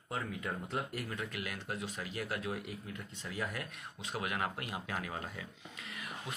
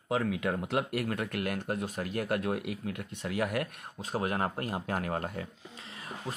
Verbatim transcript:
पर मीटर, मतलब एक मीटर की लेंथ का जो सरिया का जो एक मीटर की सरिया है उसका वजन आपका यहाँ पे आने वाला है। उस